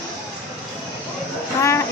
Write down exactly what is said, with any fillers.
Ah,